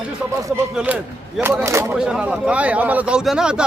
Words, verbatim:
सभासद बसलेले हे बघा काय आम्हाला जाऊ द्या ना आता.